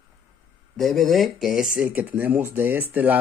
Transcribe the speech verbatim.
D V D, que es el que tenemos de este lado.